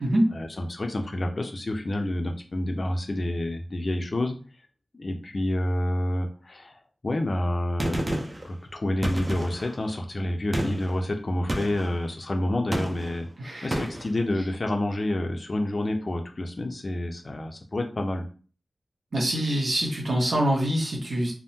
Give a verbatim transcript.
Mmh mh. Heu, ça me c'est vrai que ça me ferait de la place aussi au final de d'un petit peu me débarrasser des des vieilles choses et puis, heu, ouais, ben, on peut trouver des livres de recettes, hein, sortir les vieux livres de recettes qu'on m'offrait, heu, ce sera le moment d'ailleurs, mais ouais, c'est vrai que cette idée de de faire à manger, heu, sur une journée pour, heu, toute la semaine, c'est ça ça pourrait être pas mal. Bah, si si tu t'en sens l'envie, si tu s